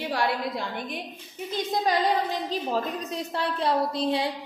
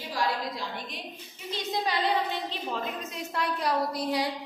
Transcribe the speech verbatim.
के बारे में जानेंगे, क्योंकि इससे पहले हमने इनकी भौतिक विशेषताएं क्या होती हैं,